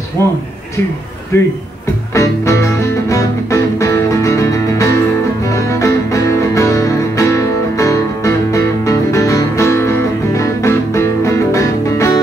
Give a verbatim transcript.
One, two, three.